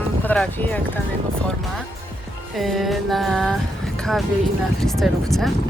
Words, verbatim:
potrafi, jak tam jego forma na kawie i na freestylówce.